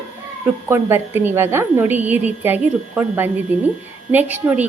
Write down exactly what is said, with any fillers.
ರುಬ್ಕೊಂಡು ಬರ್ತೀನಿ ಇವಾಗ ನೋಡಿ ಈ ರೀತಿಯಾಗಿ ರುಬ್ಕೊಂಡು ಬಂದಿದ್ದೀನಿ ನೆಕ್ಸ್ಟ್ ನೋಡಿ